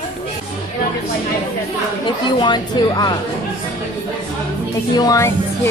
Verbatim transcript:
If you want to, um, if you want to